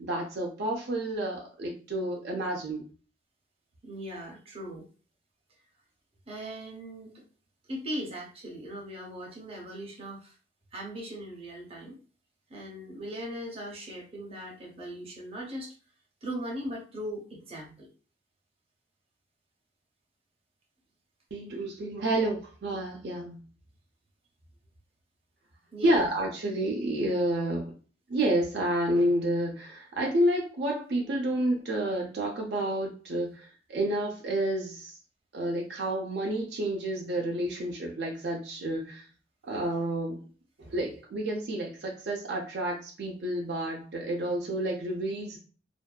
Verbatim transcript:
That's a powerful, uh, like to imagine. Yeah, true. And it is actually, you know, we are watching the evolution of ambition in real time. And millionaires are shaping that evolution not just through money but through example. Hello. Uh, yeah. Yeah, Yeah, actually, uh, yes, and uh, I think like what people don't uh, talk about uh, enough is uh, like how money changes their relationship. Like such, uh, uh, like we can see like success attracts people, but it also like reveals